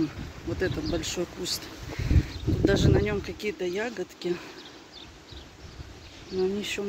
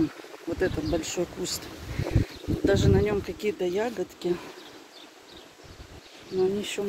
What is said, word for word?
Вот этот большой куст. Даже на нем какие-то ягодки. Но они еще